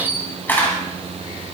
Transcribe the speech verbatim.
(no speech)